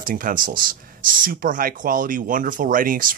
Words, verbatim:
pencils. Super high quality, wonderful writing experience.